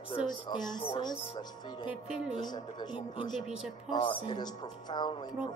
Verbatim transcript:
So there are souls that feeling in individual person. Uh, it is profoundly,